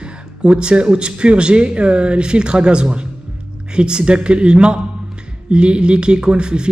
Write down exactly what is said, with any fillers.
وتبورجي الفلتر غازوال، حيت داك الماء اللي اللي كيكون في